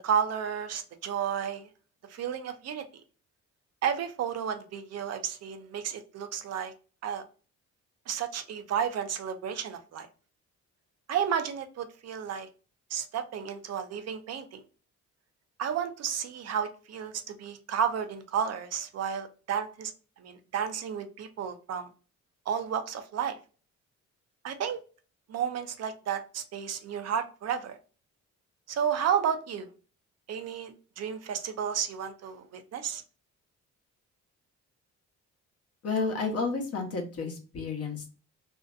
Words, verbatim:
The colors, the joy, the feeling of unity. Every photo and video I've seen makes it looks like a, such a vibrant celebration of life. I imagine it would feel like stepping into a living painting. I want to see how it feels to be covered in colors while dance, I mean, dancing with people from all walks of life. I think moments like that stays in your heart forever. So how about you? Any dream festivals you want to witness? Well, I've always wanted to experience